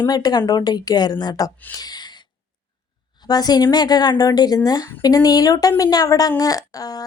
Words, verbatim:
Cinema ഇട്ട് കണ്ടുകൊണ്ടിരിക്കുമായിരുന്നു കേട്ടോ. അപ്പോൾ ആ സിനിമയൊക്കെ കണ്ടുകൊണ്ടിരുന്ന് പിന്നെ നീലൂട്ടൻ പിന്നെ അവിടെ അങ്ങ്